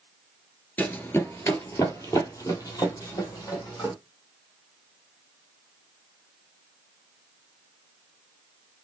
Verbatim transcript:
(no speech)